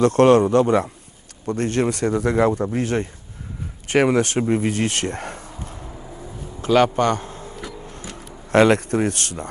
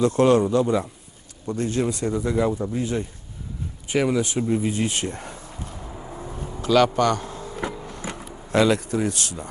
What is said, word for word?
Do koloru, dobra. Podejdziemy sobie do tego auta bliżej. Ciemne szyby widzicie. Klapa elektryczna.